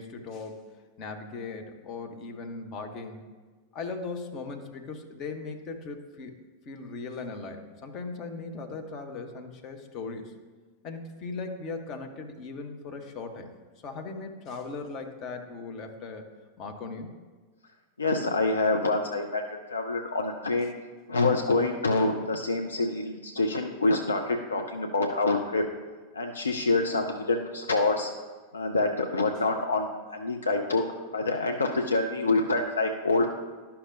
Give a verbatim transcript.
to talk, navigate, or even bargain. I love those moments because they make the trip feel, feel real and alive. Sometimes I meet other travelers and share stories, and it feel like we are connected even for a short time. So, have you met traveler like that who left a mark on you? Yes, I have. Once I met a traveler on a train who was going to the same city hill station. We started talking about our trip, and she shared some hidden spots uh, that were not on any guidebook. By the end of the journey, we felt like old